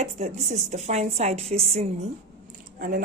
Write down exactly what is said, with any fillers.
This is the fine side facing me, and then